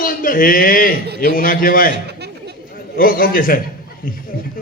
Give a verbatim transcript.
એ એવું ના કહેવાય. ઓકે સાહેબ.